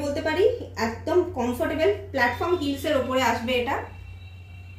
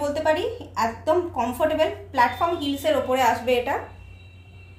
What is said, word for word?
বলতে পারি একদম কমফোর্টেবল প্ল্যাটফর্ম হিলসের ওপরে আসবে এটা।